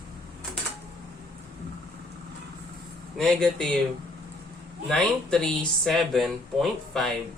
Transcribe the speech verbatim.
Negative nine hundred thirty-seven point five